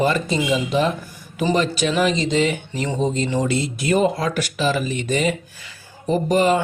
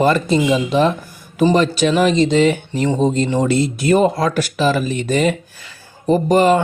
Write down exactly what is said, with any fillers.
Parking ಅಂತ. ತುಂಬ ಚೆನ್ನಾಗಿದೆ, ನೀವು ಹೋಗಿ ನೋಡಿ. ಜಿಯೋ ಹಾಟ್ ಸ್ಟಾರಲ್ಲಿ ಇದೆ. ಒಬ್ಬ